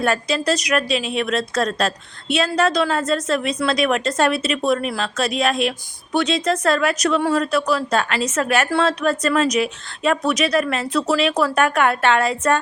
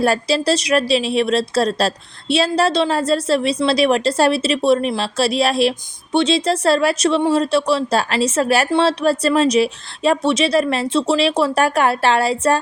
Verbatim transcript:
अत्यंत श्रद्धेने हे व्रत करतात. यंदा दोन हजार सव्वीस मध्ये वटसावित्री पौर्णिमा कधी आहे, पूजेचा सर्वात शुभ मुहूर्त कोणता आणि सगळ्यात महत्त्वाचे म्हणजे या पूजेदरम्यान चुकूनही कोणता काळ टाळायचा